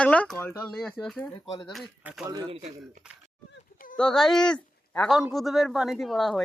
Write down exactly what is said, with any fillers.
লাগলো কলটাল নেই আশেপাশে কলে যাবি তো গাইস এখন কুতুবের পানিতে পড়া হয়।